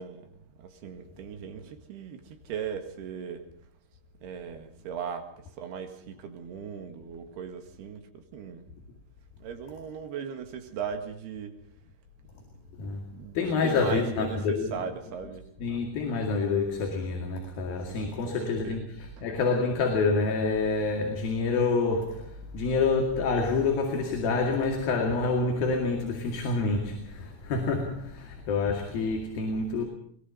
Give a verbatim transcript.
Assim, tem gente que, que quer ser, é, sei lá, a pessoa mais rica do mundo, ou coisa assim, tipo assim. Mas eu não, não vejo a necessidade de... Tem mais a ver na vida, sabe? Sim, tem mais na vida do que só dinheiro, né, cara? Assim, com certeza é aquela brincadeira, né? Dinheiro, dinheiro ajuda com a felicidade, mas, cara, não é o único elemento, definitivamente. Eu acho que, que tem muito...